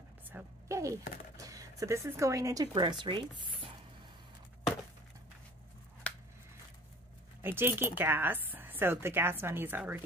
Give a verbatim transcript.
So yay. So this is going into groceries. I did get gas, so the gas money is already